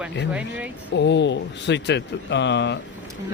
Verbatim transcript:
twenty-eight. Oh, so it's a uh